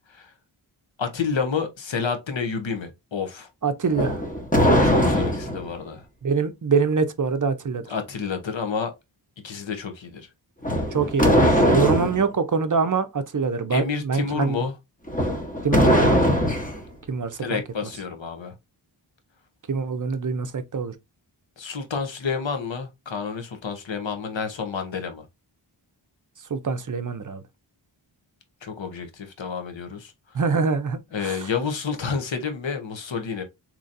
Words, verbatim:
Atilla mı Selahaddin Eyyubi mi? Of. Atilla. Çok zor ikisi de bu arada. Benim benim net bu arada Atilla'dır. Atilla'dır ama ikisi de çok iyidir. Çok iyidir. Yorumum yok o konuda ama Atilla'dır. Ben, Emir ben Timur kendim... mu? Timur. Kim varsa direkt basıyorum abi. Kim olduğunu duymasak da olur. Sultan Süleyman mı? Kanuni Sultan Süleyman mı? Nelson Mandela mı? Sultan Süleyman'dır abi. Çok objektif. Devam ediyoruz. ee, Yavuz Sultan Selim mi? Mussolini